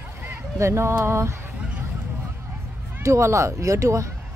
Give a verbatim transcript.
rồi nó chua là dứa chua